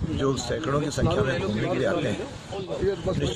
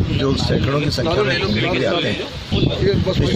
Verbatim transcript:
जो सैकड़ों की संख्या में घूमने के लिए आते हैं।